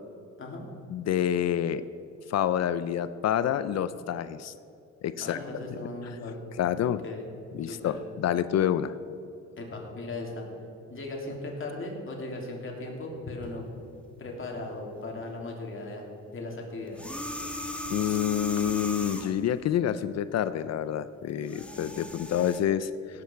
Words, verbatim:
Ajá. de favorabilidad para los trajes. Ah, entonces está Exactamente. mejor. Ok, Claro. súper. Listo. Dale tú de una. Epa, mira esta. Llega siempre tarde o llega siempre a tiempo, pero no preparado para la mayoría de, de las actividades. Mm, yo diría que llegar siempre tarde, la verdad. Eh, pues de pronto a veces